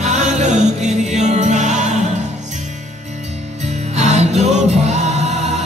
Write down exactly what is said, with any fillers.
I look in your eyes, I know why.